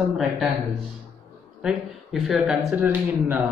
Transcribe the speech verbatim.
some rectangles, right? If you are considering in uh,